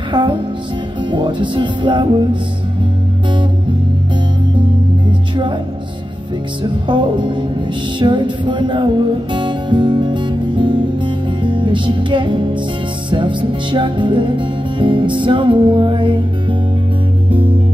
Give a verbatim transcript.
house, waters and flowers. He tries to fix a hole in his shirt for an hour. Then she gets herself some chocolate and some wine.